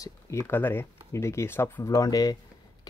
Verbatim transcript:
ये कलर है, ये देखिए सॉफ्ट ब्लॉन्ड है,